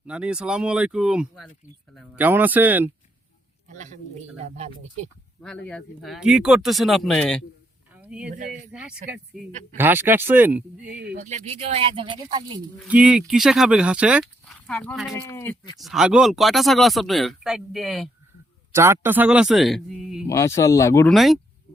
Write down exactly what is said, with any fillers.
নানি আসসালামু আলাইকুম। কেমন আছেন? আলহামদুলিল্লাহ ভালো। ভালোই আছি ভাই। কি করতেছেন আপনি? আমি এই যে ঘাস কাটছি। ঘাস কাটছেন? জি। বলে ভিডিও আছে করে পাগলি। কি কিসে খাবে ঘাসে? ছাগলে। ছাগল কয়টা ছাগল আছে আপনার? চারটে। চারটা ছাগল আছে? জি। মাশাআল্লাহ। গরু নাই?